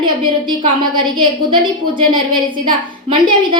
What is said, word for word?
ಅಭಿವೃದ್ಧಿ ಕಾಮಗಾರಿಗೆ ಗುದ್ದಲಿ ಪೂಜೆ ನೆರವೇರಿಸಿದ ಮಂಡ್ಯ ವಿಧಾನ